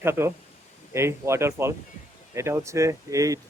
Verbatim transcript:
বিখ্যাত এই ওয়াটারফল, এটা হচ্ছে এই